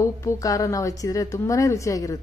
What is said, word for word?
ಉಪ್ಪು ಖಾರನ ಹಚ್ಚಿದ್ರೆ ತುಂಬಾನೇ ರುಚಿಯಾಗಿರುತ್ತೆ.